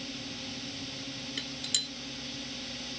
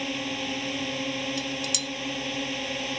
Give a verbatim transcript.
(no speech)